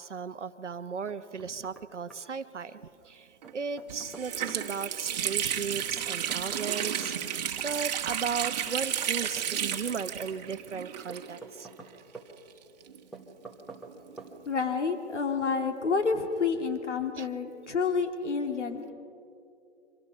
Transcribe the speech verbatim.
some of the more philosophical sci fi. It's not just about spaceships and aliens, but about what it means to be human in different contexts. Right? Uh, like, what if we encountered truly alien